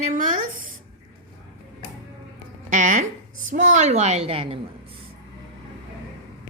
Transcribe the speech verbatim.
animals and small wild animals.